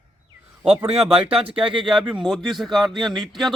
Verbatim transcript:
ਉਹ ਆਪਣੀਆਂ ਬਾਈਟਾਂ 'ਚ ਕਹਿ ਕੇ ਗਿਆ ਵੀ ਮੋਦੀ ਸਰਕਾਰ ਦੀਆਂ ਨੀਤੀਆਂ